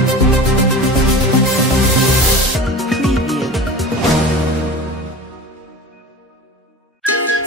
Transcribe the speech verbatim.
(no speech)